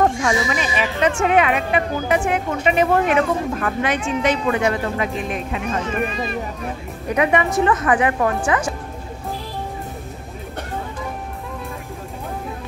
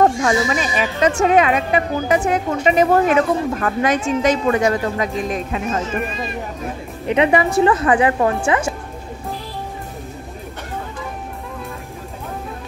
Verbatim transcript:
খুব ভালো, মানে একটা ছেড়ে আর একটা কোনটা ছেড়ে কোনটা নেবো এরকম ভাবনায় চিন্তাই পড়ে যাবে তোমরা গেলে এখানে। হয়তো এটার দাম ছিল হাজার পঞ্চাশ।